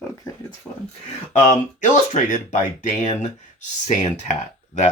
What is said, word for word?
Okay, it's fun. Um, illustrated by Dan Santat.